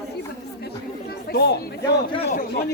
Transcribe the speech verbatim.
Хто? Я участвував.